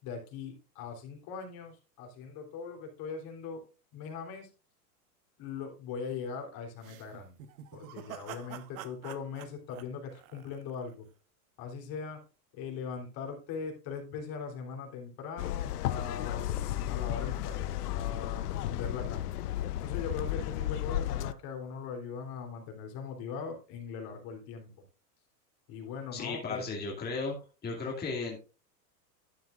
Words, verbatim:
de aquí a cinco años, haciendo todo lo que estoy haciendo mes a mes, lo, voy a llegar a esa meta grande. Porque ya, obviamente tú todos los meses estás viendo que estás cumpliendo algo. Así sea, eh, levantarte tres veces a la semana temprano a, a, a tender la cama. Entonces yo creo que este tipo de cosas son las que a uno lo ayudan a mantenerse motivado en lo largo del tiempo. Y bueno, sí, no, parce, yo creo, yo creo que